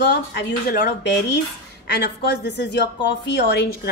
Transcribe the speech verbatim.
I've used a lot of berries, and of course this is your coffee orange